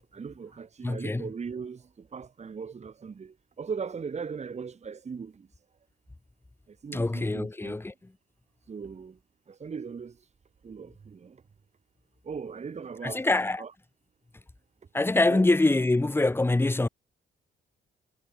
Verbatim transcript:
I look for catchy, I look for Okay. reels to pass time also that Sunday. Also that Sunday, that's when I watch I see movies. I see movies on Okay. Okay. YouTube. Okay. So my Sunday is always full of, you know. Oh, I didn't talk I think about I uh, I think I even gave you a movie recommendation.